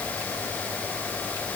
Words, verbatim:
(no speech)